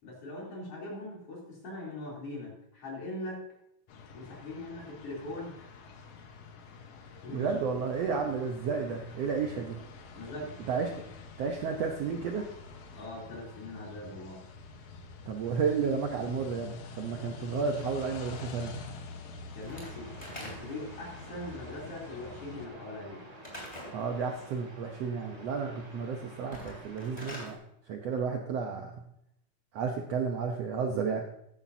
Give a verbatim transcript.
بس لو انت مش عاجبهم في وسط السنه يقوموا واخدينك حالقين لك وساحبين منك التليفون. بجد والله؟ ايه يا عم ده ازاي ده؟ ايه العيشه دي؟ مزاج. انت عشت انت عشت هنا ثلاث سنين كده؟ اه ثلاث سنين عذاب والله. طب وايه اللي رماك على المر يعني؟ طب ما كانت صغير تحول عيني غير كده. كان نفسي دي احسن مدرسه في الوحشين اللي حواليا. اه دي احسن في الوحشين يعني. لا انا كنت مدرسه الصراحه كانت في اللذيذ منها، عشان كده الواحد طلع عارف يتكلم وعارف يهزر يعني.